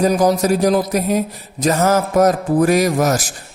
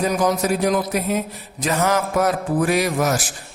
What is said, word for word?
कौन से रीजन होते हैं जहां पर पूरे वर्ष